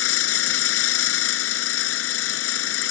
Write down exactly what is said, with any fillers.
(no speech)